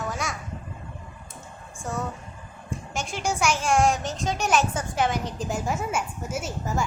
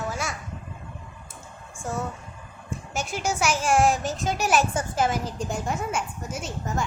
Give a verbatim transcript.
na. So make sure to uh, make sure to like, subscribe and hit the bell button. That's for today. Bye bye.